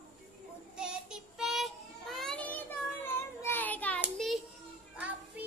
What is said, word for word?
ਉੱਤੇ ਟਿੱਪੇ ਪਾਣੀ ਤੋਂ ਲੈਂਦੇ ਗਾਲੀ